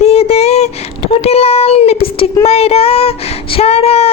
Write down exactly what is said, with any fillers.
দিয়ে দে ঠোঁটে লাল লিপস্টিক মাইরা সারা